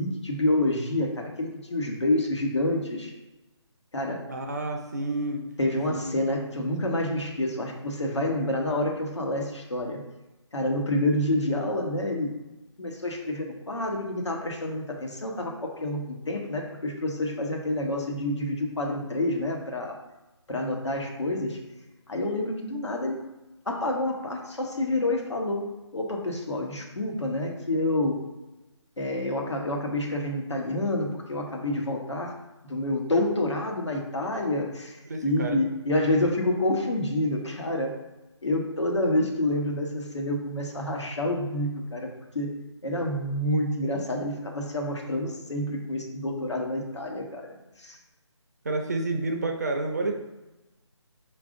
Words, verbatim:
de biologia, cara, aquele que tinha os beiços gigantes. Cara, Ah, sim. teve uma cena que eu nunca mais me esqueço. Acho que você vai lembrar na hora que eu falar essa história. Cara, no primeiro dia de aula, né, ele começou a escrever no quadro, ninguém estava prestando muita atenção, estava copiando com o tempo, né, porque os professores faziam aquele negócio de dividir o quadro em três, né, para para anotar as coisas. Aí eu lembro que do nada ele apagou uma parte, só se virou e falou: opa, pessoal, desculpa, né, que eu, é, eu, acabei, eu acabei escrevendo em italiano, porque eu acabei de voltar do meu doutorado na Itália, Esse cara. e, e às vezes eu fico confundindo, cara. Eu, toda vez que lembro dessa cena, eu começo a rachar o bico, cara, porque era muito engraçado. Ele ficava se amostrando sempre com esse doutorado na Itália, cara. O cara se exibindo pra caramba. Olha,